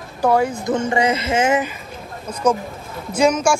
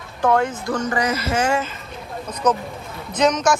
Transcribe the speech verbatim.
toys ढूंढ रहे हैं, उसको जिम का